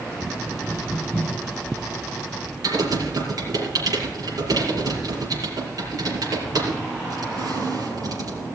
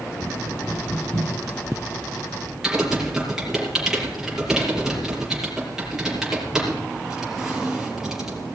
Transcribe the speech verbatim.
(no speech)